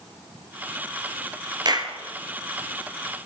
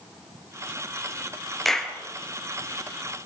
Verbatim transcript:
(no speech)